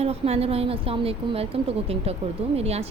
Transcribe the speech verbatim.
रहमानिर्रहीम, अस्सलाम वालेकुम, welcome to cooking टक उर्दू। मेरी आज